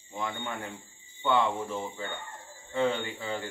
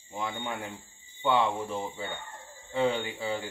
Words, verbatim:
want the man them forward out, brother. Early, early